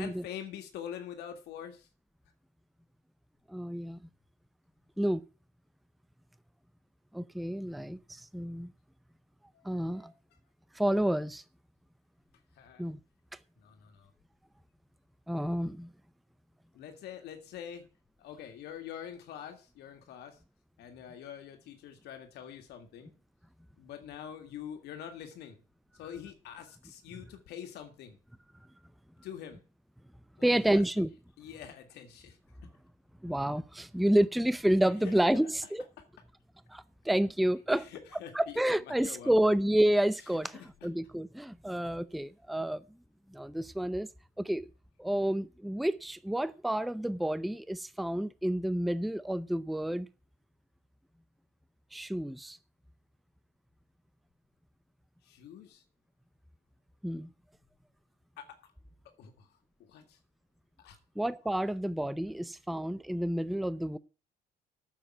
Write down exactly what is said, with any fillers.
Can fame be stolen without force? Oh yeah. No. Okay, likes. Uh, uh, followers. Uh, No. no, no, no. Um. Let's say, let's say, okay, you're you're in class, you're in class, and uh, your your teacher's trying to tell you something, but now you you're not listening. So he asks you to pay something to him. Pay What what? attention. Yeah, attention. Wow. You literally filled up the blanks. Thank you. You're I you're welcome. scored. Yay, I scored. Okay, cool. Uh, okay. Uh, now this one is okay. Um, which what part of the body is found in the middle of the word shoes? Shoes? Hmm. Uh, uh, what? What part of the body is found in the middle of the word?